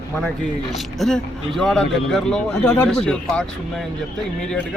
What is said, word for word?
మనకి విజయవాడ దగ్గరలో industrial parks ఉన్నాయని చెప్తే ఇమీడియట్ గా